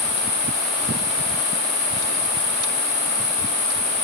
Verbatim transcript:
(no speech)